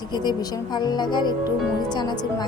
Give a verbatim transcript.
খেতে ভীষণ ভালো লাগে আর একটু মুড়ি চানাচুর